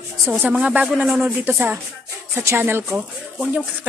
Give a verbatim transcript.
So, sa mga bago nanonood dito sa sa channel ko, huwag niyo